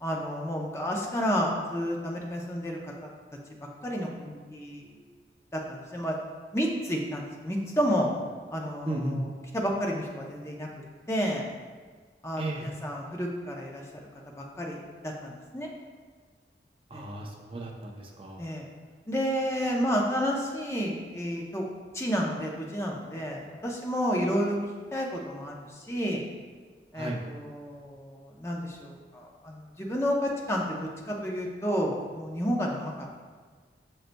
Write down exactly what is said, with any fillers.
あの、もう昔からずっとアメリカに住んでいる方たちばっかりのコミュニティだったんですね。まあ、みっつ行ったんです。みっつとも、あうんうん。の、来たばっかりの人は全然いなくって、あの、皆ええ。さん古くからいらっしゃる方ばっかりだったんですね。えああ、そうだったんですか。ええ。で、まあ、新しい、ええと地なので土地なので、私もいろいろ聞きたいこともあるし、はい。えっと、なんでしょうか、あの、自分の価値観ってどっちかというと、もう日本が長かった。